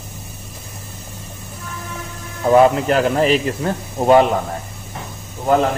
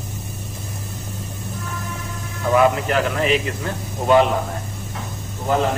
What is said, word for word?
अब आपने क्या करना है, एक इसमें उबाल लाना है। उबाल लाने